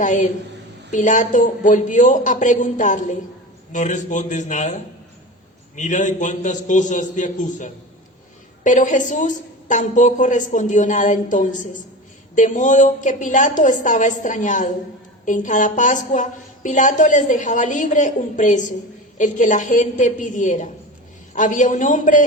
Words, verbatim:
A él. Pilato volvió a preguntarle: ¿No respondes nada? Mira de cuántas cosas te acusan. Pero Jesús tampoco respondió nada entonces, de modo que Pilato estaba extrañado. En cada Pascua, Pilato les dejaba libre un preso, el que la gente pidiera. Había un hombre